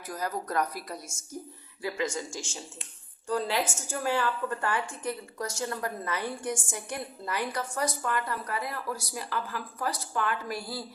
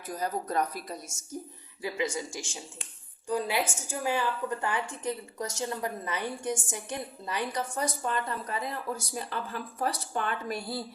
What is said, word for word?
जो है वो ग्राफिकल इसकी रिप्रेजेंटेशन थी। तो नेक्स्ट जो मैं आपको बताया थी कि क्वेश्चन नंबर नाइन के सेकेंड नाइन का फर्स्ट पार्ट हम कर रहे हैं और इसमें अब हम फर्स्ट पार्ट में ही